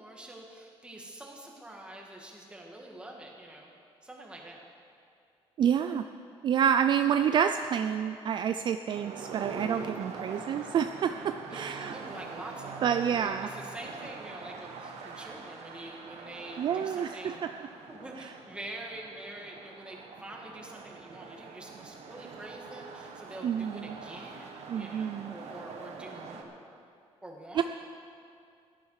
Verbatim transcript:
Or she'll be so surprised that she's gonna really love it, you know, something like that. Yeah. Yeah, I mean, when he does clean, I I say thanks, but I I don't give him praises. Mm, like lots of But yeah. it's the same thing, you know, like with, with children when you when they do Yeah. something very, very you know, when they finally do something that you want to do, you're supposed to really praise them so they'll do it Mhm. again, you know, Mhm. or or, or do more or want